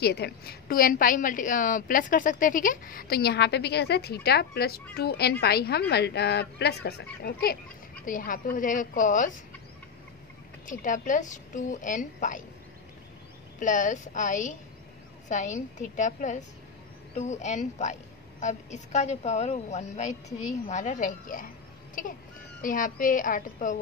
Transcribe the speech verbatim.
किए थे, to N pi multi plus कर सकते हैं, ठीक है। तो यहाँ पे भी क्या कर सकते हैं, थीटा प्लस टू एन पाई हम प्लस कर सकते हैं, ओके। तो यहाँ पे हो जाएगा cos theta plus two N pi plus आई sine theta plus two N पाई। अब इसका जो पावर वन बाई थ्री हमारा रह गया है, ठीक है। तो यहाँ पे आठ पावर